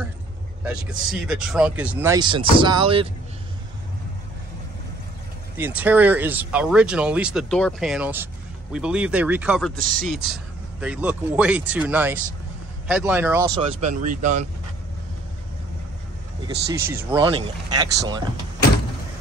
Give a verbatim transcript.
As you can see, the trunk is nice and solid. The interior is original, at least the door panels. We believe they recovered the seats. They look way too nice. Headliner also has been redone. You can see she's running excellent.